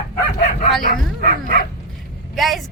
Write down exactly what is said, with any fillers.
Halim. Hmm. Guys,